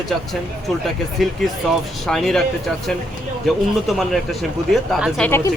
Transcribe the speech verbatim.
চাচ্ছেন চুলটাকে silky soft shiny রাখতে চাচ্ছেন যে উন্নত মানের একটা শ্যাম্পু দিয়ে তাদের জন্য